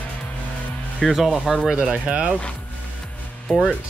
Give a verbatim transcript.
Here's all the hardware that I have for it.